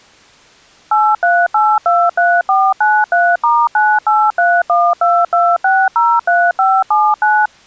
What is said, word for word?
(no speech)